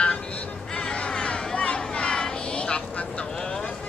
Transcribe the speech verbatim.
Kami dapat